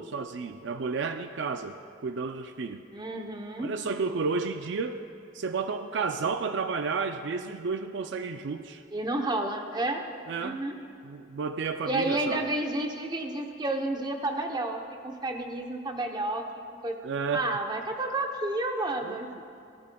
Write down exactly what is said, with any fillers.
sozinho, é a mulher em casa, cuidando dos filhos. Uhum. Olha só que loucura, hoje em dia, você bota um casal para trabalhar, às vezes os dois não conseguem juntos. E não rola, é? É, uhum. Manter a família. E aí ainda vem gente que diz que hoje em dia tá melhor, que com o feminismo tá melhor, que coisa... É. Ah, vai catar coquinha, mano.